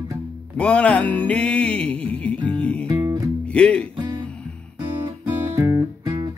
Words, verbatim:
what I need, yeah.